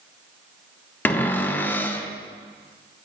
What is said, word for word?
(no speech)